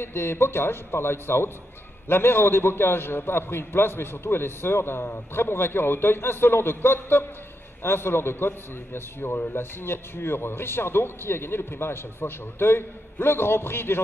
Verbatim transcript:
Des bocages par Lights Out. La mère des bocages a pris une place, mais surtout elle est sœur d'un très bon vainqueur à Auteuil, Insolent de Côte. Insolent de Côte, c'est bien sûr la signature Richardot qui a gagné le prix Maréchal Foch à Auteuil, le Grand Prix des gens